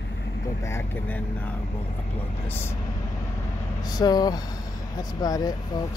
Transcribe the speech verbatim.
go back and then uh, we'll upload this. So that's about it, folks.